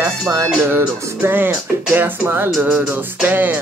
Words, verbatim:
That's my little stamp. That's my little stamp.